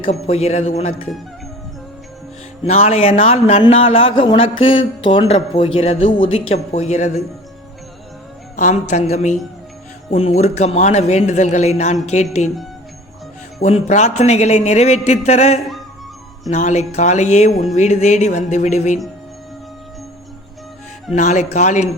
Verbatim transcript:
இருக்கப் போகிறது உனக்கு. நாளைய நாள் நன்னாளாக உனக்கு தோன்றப் போகிறது, உதிக்கப் போகிறது. ஆம் தங்கமே, உன் உருக்கமான வேண்டுதல்களை நான் கேட்டேன். உன் பிரார்த்தனைகளை நிறைவேற்றித்தர நாளை காலையே உன் வீடு தேடி வந்து விடுவேன். நாளை காலின்